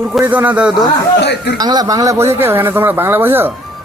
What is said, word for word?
দূর করে দাও না দাদা তো। বাংলা বাংলা বোঝো কেউ? হ্যাঁ তোমরা বাংলা বোঝো?